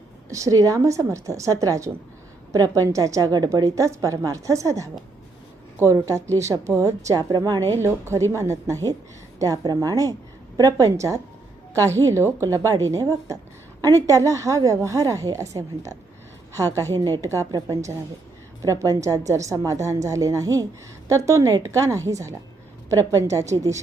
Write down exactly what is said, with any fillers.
श्रीराम समर्थ. सतरा जून. प्रपंचाच्या गडबडीतच परमार्थ साधावा. कोर्टातली शपथ ज्याप्रमाणे लोक खरी मानत नाहीत त्याप्रमाणे प्रपंचात काही लोक लबाडीने वागतात आणि त्याला हा व्यवहार आहे असे म्हणतात. हा काही नेटका प्रपंच नव्हे. प्रपंचात जर समाधान झाले नाही तर तो नेटका नाही झाला. प्रपंचाची दिशा